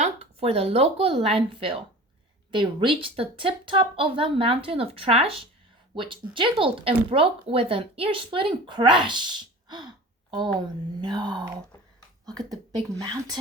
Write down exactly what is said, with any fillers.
junk for the local landfill. They reached the tip-top of the mountain of trash, which jiggled and broke with an ear-splitting crash. Oh no, look at the big mountain.